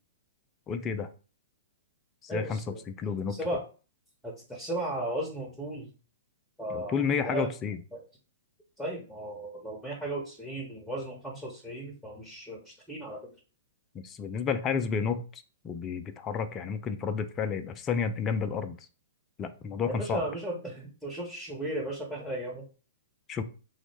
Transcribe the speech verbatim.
قلت ايه ده؟ ازاي ايوه بس خمسة وتسعين كيلو بينط كده؟ هتحسبها هتحسبها على وزن وطول. ف طول مية حاجه لا. و90. طيب ما هو لو مية حاجة و90 ووزنه خمسة وتسعين فمش مش تخين على فكرة. بس بالنسبه للحارس بينط وبيتحرك، يعني ممكن في ردة فعل يبقى في ثانيه جنب الارض. لا الموضوع يا كان باشا يا صعب. باشا انت ما شفتش شوبير يا باشا في اخر ايامه؟ شوف.